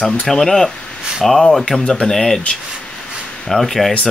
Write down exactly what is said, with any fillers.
Something's coming up. Oh, it comes up an edge. Okay, so